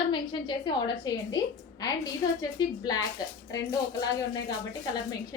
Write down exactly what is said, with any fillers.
Mention చేసి order చేయండి. And ఇది వచ్చేసి బ్లాక్, రెండు ఒకలాగే ఉన్నాయి కాబట్టి కలర్ మెన్షన్